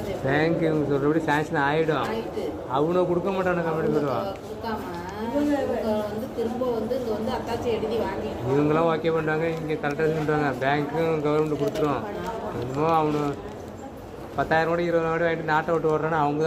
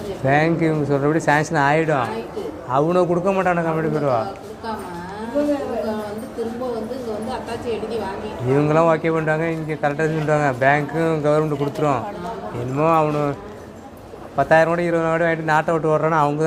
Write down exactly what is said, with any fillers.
தேங்க்யூங்க சொல்கிறபடி சாங்ஷன் ஆகிடும். அவனை கொடுக்க மாட்டானு கம்பெனி போயிடுவா. வந்து திரும்ப வந்து இங்கே வந்து அத்தாச்சி எழுதி வாங்கி இவங்கெல்லாம் ஓகே பண்ணுறாங்க. இங்கே கரெக்டாக பண்ணுறாங்க. பேங்க்கும் கவர்மெண்ட் கொடுத்துரும். இன்னும் அவனு பத்தாயிரம் கூட இருபதாயிரம் கூட வாங்கிட்டு நாட்டை விட்டு வர்றான்னா அவங்க